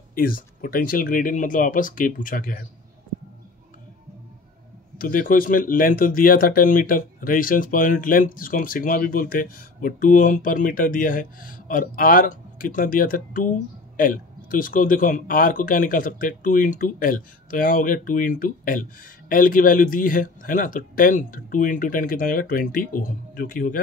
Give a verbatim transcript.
Is, potential gradient मतलब वापस के पूछा गया है। तो देखो इसमें लेंथ दिया था ten metre, resistance per unit length जिसको हम सिग्मा भी बोलते हैं वो टू ओम पर मीटर दिया है, और आर कितना दिया था टू एल। तो इसको देखो हम आर को क्या निकाल सकते हैं टू इंटू एल, तो यहाँ हो गया टू इंटू एल। एल की वैल्यू दी है है ना, तो टेन, तो टू इंटू टेन कितना हो गया ट्वेंटी ओम, जो कि हो गया